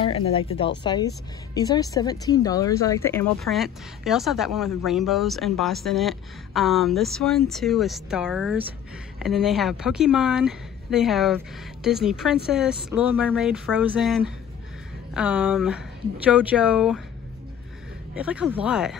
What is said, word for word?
and then like the adult size. These are seventeen dollars. I like the animal print. They also have that one with rainbows embossed in it. Um, this one too is stars. And then they have Pokemon. They have Disney Princess, Little Mermaid, Frozen, um, JoJo. They have like a lot.